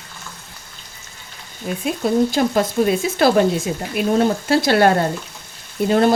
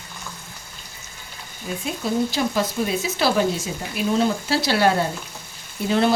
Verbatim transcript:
వేసి కొంచెం పసుపు వేసి స్టవ్ బంద్ చేసేద్దాం. ఈ నూనె మొత్తం చల్లారాలి. ఈ నూనె